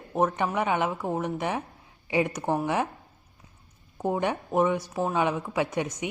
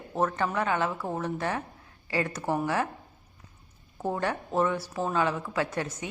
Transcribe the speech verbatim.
ஒரு டம்ளர் அளவுக்கு உளுந்தை எடுத்துக்கோங்க. கூட ஒரு ஸ்பூன் அளவுக்கு பச்சரிசி,